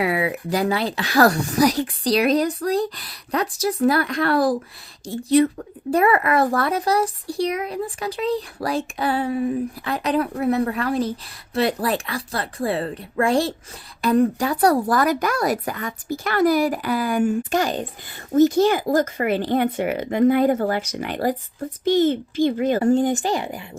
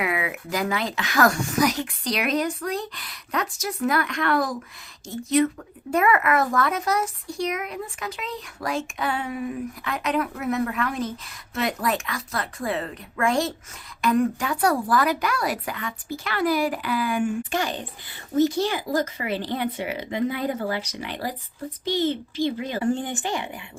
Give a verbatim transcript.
the night of. Like, seriously? That's just not how you, there are a lot of us here in this country, like, um, I, I don't remember how many, but like a fuckload, right? And that's a lot of ballots that have to be counted, and guys, we can't look for an answer the night of election night. Let's, let's be, be real. I'm gonna say it.